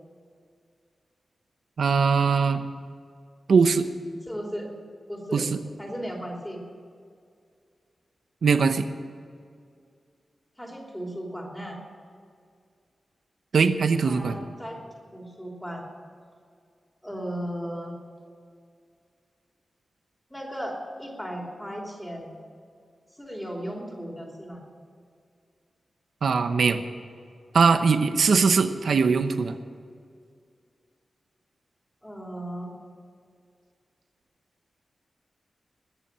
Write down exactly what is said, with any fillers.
呃，不是，是不是？不是，不是，还是没有关系。没有关系。他去图书馆那、对，他去图书馆。他在图书馆，呃，那个一百块钱是有用途的，是吗？啊、没有。啊、也也是是是，它有用途的。呃，